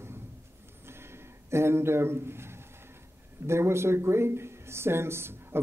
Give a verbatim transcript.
And um, there was a great sense of